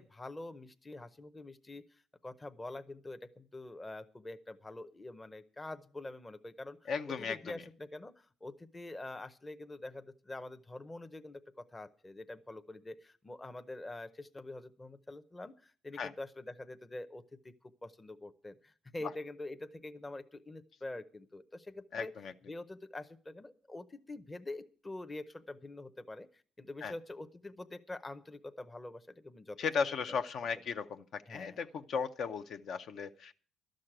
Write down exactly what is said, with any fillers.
ভালো মিষ্টি হাসিমুখে মিষ্টি কথা বলা কিন্তু এটা কিন্তু আ খুবই একটা ভালো ইয়ে মানে কাজ বলে আমি মনে করি। কারণ একদমই, অতিথি যে একদমই। আসুক না কেন, অতিথি আ আসলেই কিন্তু দেখা যাচ্ছে যে আমাদের ধর্ম অনুযায়ী কিন্তু একটা কথা আছে যেটা আমি ফলো করি যে ম আমাদের আ শেষ নবী হযরত মুহাম্মদ সাঃ তিনি হ্যাঁ, কিন্তু আসলে দেখা যেত যে অতিথি খুব পছন্দ করতেন। বাহ! এটা কিন্তু এটা থেকে কিন্তু আমার একটু ইন্সপায়ার কিন্তু। তো সেক্ষেত্রে একদম, যে একদম। অতিথি আসুক না কেন, অতিথি ভেদে একটু রিঅ্যাকশনটা ভিন্ন হতে পারে। কিন্তু হ্যাঁ। বিষয় হচ্ছে অতিথির প্রতি একটা আন্তরিকতা, ভালোবাসা এটাকে আমি সেটা যথেষ্ট আসলে মনে করি। সবসময় একই রকম থাকে। হ্যাঁ, হ্যাঁ। এটা খুব চমৎকার বলছেন যে আসলে